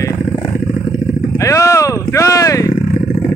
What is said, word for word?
Ayo, cuy.